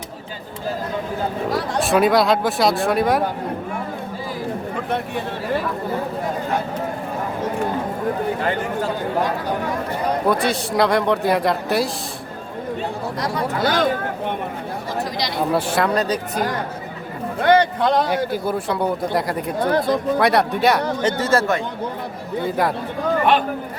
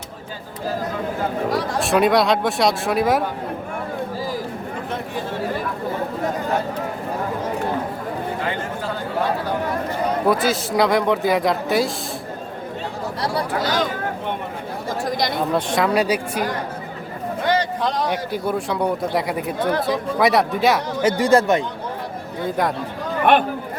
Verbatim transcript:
শনিবার হাট বসে, আজ শনিবার। পঁচিশ নভেম্বর দুই হাজার তেইশ। আমরা সামনে দেখছি একটি গরু সম্ভবত দেখা দেখে চলছে। কয় দাঁত? দুইটা? এই দুই দাঁত ভাই, দুই দাঁত।